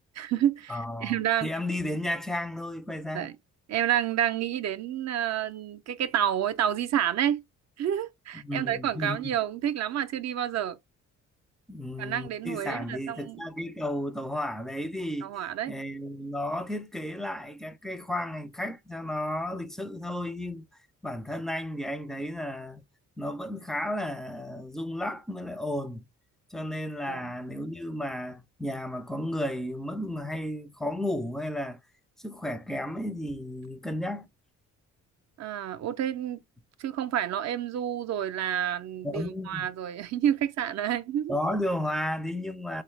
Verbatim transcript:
Ờ, Em thì đang em đi đến Nha Trang thôi quay ra. đấy, em đang đang nghĩ đến ờ, cái cái tàu ấy, tàu di sản ấy. Ừ, Em thấy quảng cáo ừ, nhiều cũng thích lắm mà chưa đi bao giờ. ừ. Khả năng đến Di Huế sản là thì thật xong ra cái tàu tàu hỏa đấy thì tàu hỏa đấy. eh, nó thiết kế lại các cái khoang hành khách cho nó lịch sự thôi, nhưng bản thân anh thì anh thấy là nó vẫn khá là rung lắc với lại ồn, cho nên là nếu như mà nhà mà có người mất hay khó ngủ hay là sức khỏe kém ấy thì cân nhắc. À, ô thế chứ không phải nó êm du rồi là điều hòa rồi như khách sạn này. Có điều hòa thì nhưng mà